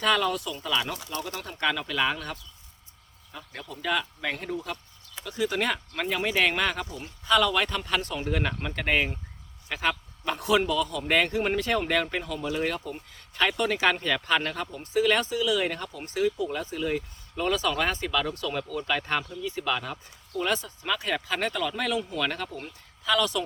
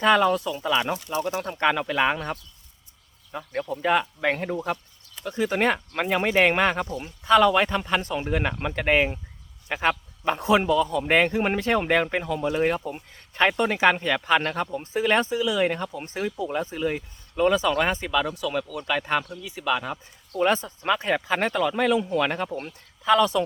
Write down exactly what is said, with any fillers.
ถ้าเราส่งตลาดเนาะเราก็ต้องทำการเอาไปล้างนะครับเนาะเดี๋ยวผมจะแบ่งให้ดูครับก็คือตัวเนี้ยมันยังไม่แดงมากครับผมถ้าเราไว้ทำพันธุ์สองเดือนอ่ะมันจะแดงนะครับบางคนบอกว่าหอมแดงคือมันไม่ใช่หอมแดงมันเป็นหอมหมดเลยครับผมใช้ต้นในการขยายพันธุ์นะครับผมซื้อแล้วซื้อเลยนะครับผมซื้อปลูกแล้วซื้อเลยโลละสองร้อยห้าสิบบาทรวมส่งแบบโอนปลายทางเพิ่มยี่สิบบาทครับปลูกแล้วสามารถขยายพันธุ์ได้ตลอดไม่ลงหัวนะครับผมถ้าเราส่ง